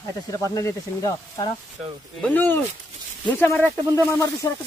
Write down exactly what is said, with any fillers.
আইতাছি রে পার্টনার নিতেছি নিরা তারা বন্ধু নিচে মারে রাখতে বন্ধু আমার মারতে